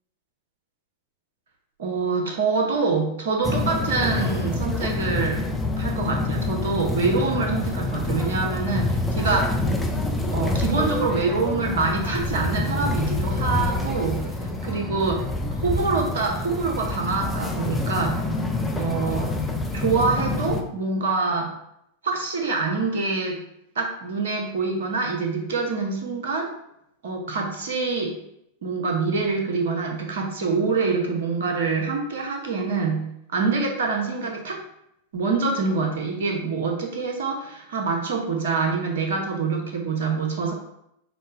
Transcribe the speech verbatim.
어, 저도, 저도 똑같은 선택을 할 것 같아요. 저도 외로움을 선택할 것 같아요. 왜냐하면은 제가 어, 기본적으로 외로움을 많이 타지 않는 사람이기도 하고, 그리고 호불호다, 호불호가 강하다 보니까, 어, 좋아해도 뭔가 확실히 아닌 게 딱 눈에 보이거나 이제 느껴지는 순간, 어, 같이 뭔가 미래를 그리거나 이렇게 같이 오래 이렇게 뭔가를 함께 하기에는 안 되겠다라는 생각이 탁 먼저 드는 것 같아요. 이게 뭐 어떻게 해서 아, 맞춰보자, 아니면 내가 더 노력해보자, 뭐 저